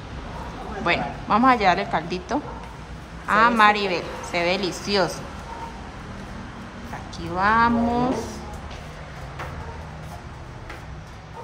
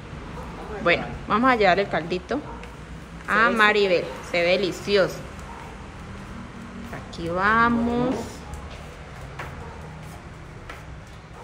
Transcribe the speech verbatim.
Bueno, vamos a llevarle el caldito a Maribel. Se ve delicioso. Aquí vamos.